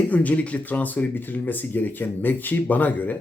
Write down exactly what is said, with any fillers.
Öncelikle transferi bitirilmesi gereken mevki bana göre